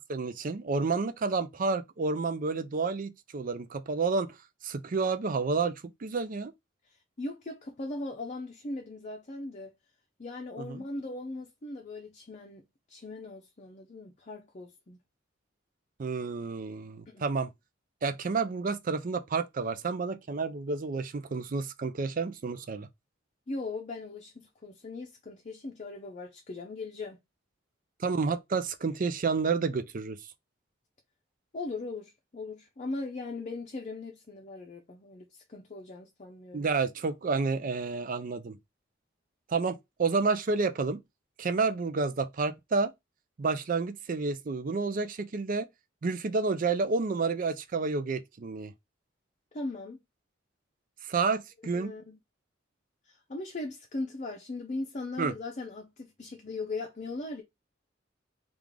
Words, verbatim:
senin için. Ormanlık alan, park, orman, böyle doğayla iç içe olalım. Kapalı alan sıkıyor abi. Havalar çok güzel ya. Yok yok, kapalı hava- alan düşünmedim zaten de. Yani Hı hı. orman da olmasın da böyle çimen çimen olsun, anladın mı? Park olsun. Hmm, tamam. Ya Kemerburgaz tarafında park da var. Sen bana Kemerburgaz'a ulaşım konusunda sıkıntı yaşar mısın, onu söyle. Yo, ben ulaşım konusunda niye sıkıntı yaşayayım ki? Araba var, çıkacağım geleceğim. Tamam, hatta sıkıntı yaşayanları da götürürüz. Olur olur olur. Ama yani benim çevremin hepsinde var araba. Öyle bir sıkıntı olacağını sanmıyorum. Ya çok hani e, anladım. Tamam. O zaman şöyle yapalım. Kemerburgaz'da parkta başlangıç seviyesine uygun olacak şekilde Gülfidan Hoca ile on numara bir açık hava yoga etkinliği. Tamam. Saat, gün. Ee, ama şöyle bir sıkıntı var. Şimdi bu insanlar da Hı. zaten aktif bir şekilde yoga yapmıyorlar ya.